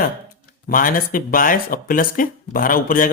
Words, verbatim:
minus के बाईस और प्लस के बारह ऊपर जाएगा